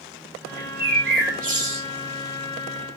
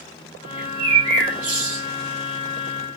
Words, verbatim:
(no speech)